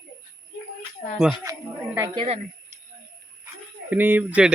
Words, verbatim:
ഉണ്ടാക്കിയതാണ്. പിന്നെ ഈ